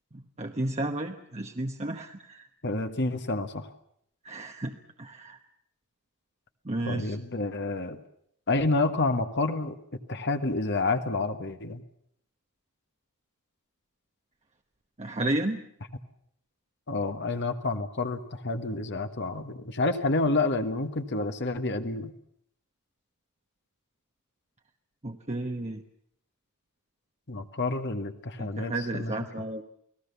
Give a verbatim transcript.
ثلاثين سنة طيب عشرين سنة. ثلاثين سنة صح. ماشي. طيب آه، أين يقع مقر اتحاد الإذاعات العربية؟ حاليا. أه أين يقع مقر اتحاد الإذاعات العربية؟ مش عارف حاليا ولا لأ، لأن ممكن تبقى الأسئلة دي قديمة. اوكي. مقر الاتحادات اتحاد الإذاعات السمعية. العربية.